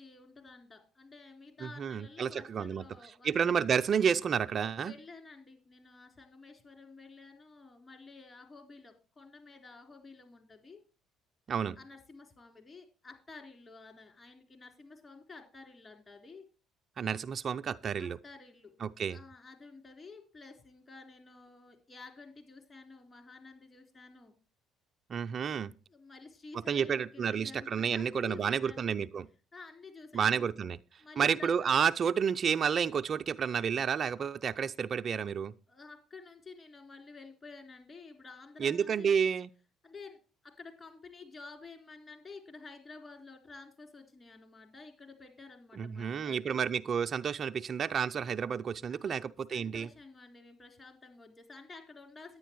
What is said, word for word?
ఉంటదంట. అంటే మిగతా ఆరు హుహు. నెలల్లో చాలా చక్కగా ఉంది మొత్తం. వర్షం ఎప్పుడన్నా మరి దర్శనం చేసుకున్నారక్కడ? వెళ్ళానండి. నేను ఆ సంగమేశ్వరం వెళ్ళాను. మళ్ళీ అహోబిలం కొండ మీద అహోబిలం ఉంటది. అవును. ఆ నరసింహస్వామిది. అత్తారిల్లు అద ఆయనకి నరసింహస్వామికి అత్తారిల్లంట అది. ఆ నరసింహస్వామికి అత్తారిల్లు. అత్తారిల్లు. ఓకే. ఆ! అదుంటది. ప్లస్ ఇంకా నేను యాగంటి జూసాను, మహానంది జూసాను. హుహు. మళ్ళీ మొత్తం శ్రీశైలంకి చెప్పేటట్టున్నారు లిస్ట్ వెళ్ళాను. అక్కడున్నయన్నీ అన్నీ కూడాను. బానే చూసాను. గుర్తున్నాయి మీకు. ఆ! అన్నీ బానే చూసాను. గుర్తున్నాయి. మళ్ళీ ద మరిప్పుడు ఆ చోటు నుంచి మళ్ళా ఇంకో చోటికెప్పుడన్నా వెళ్లారా? లేకపోతే అక్కడే స్థిరపడిపోయారా మీరు? ఆహ్, అక్కడి నుంచి నేను మళ్ళీ వెళ్ళిపోయానండి. ఇప్పుడు ఆంధ్ర నుంచి ఎందుకండి? అంటే అక్కడ కంపెనీ జాబ్ ఏమైందంటే ఇక్కడ హైదరాబాద్‌లో ట్రాన్స్‌ఫర్స్ వచ్చినాయన్నమాట. ఇక్కడ పెట్టారన్నమాట హుహు. మనకి. ఇప్పుడు మరి మీకు సంతోషం అనిపిచ్చిందా ట్రాన్స్‌ఫర్ హైదరాబాద్‌కొచ్చినందుకు? లేకపోతే ఏంటి? సంతోషంగా అండి. నేను ప్రశాంతంగా వచ్చేసా. అంటే అక్కడ ఉండాల్సిన